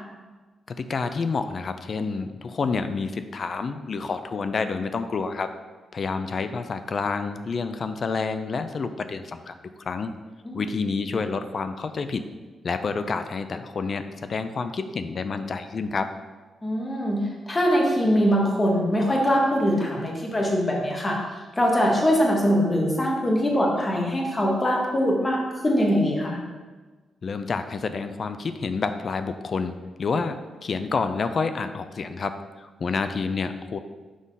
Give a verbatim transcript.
กติกาที่เหมาะนะครับเช่นทุกคนเนี่ยมีสิทธิ์ถามหรือขอทวนได้โดยไม่ต้องกลัวครับพยายามใช้ภาษากลางเลี่ยงคำแสลงและสรุปประเด็นสำคัญทุกครั้งวิธีนี้ช่วยลดความเข้าใจผิดและเปิดโอกาสให้แต่ละคนเนี่ยแสดงความคิดเห็นได้มั่นใจขึ้นครับ อืมถ้าในทีมมีบางคนไม่ค่อยกล้าพูดหรือถามในที่ประชุมแบบเนี้ยค่ะเราจะช่วยสนับสนุนหรือสร้างพื้นที่ปลอดภัยให้เขากล้าพูดมากขึ้นยังไงดีคะเริ่มจากให้แสดงความคิดเห็นแบบรายบุคคลหรือว่าเขียนก่อนแล้วค่อยอ่านออกเสียงครับหัวหน้าทีมเนี่ยควร